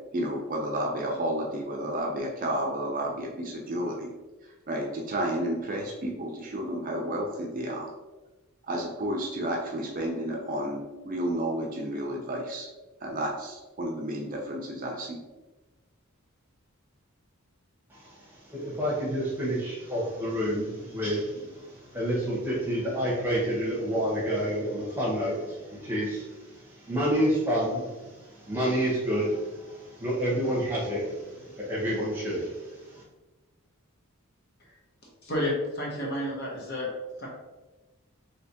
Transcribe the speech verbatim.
you know, whether that be a holiday, whether that be a car, whether that be a piece of jewellery, right, to try and impress people, to show them how wealthy they are, as opposed to actually spending it on real knowledge and real advice. And that's one of the main differences I see. If I could just finish off the room with a little ditty that I created a little while ago on the fun note, which is, money is fun, money is good, not everyone has it, but everyone should. Brilliant, thank you, mate. That is uh, that